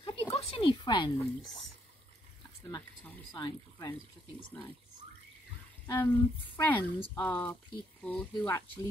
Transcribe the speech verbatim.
Have you got any friends? That's the Makaton sign for friends, which I think is nice. Um, friends are people who actually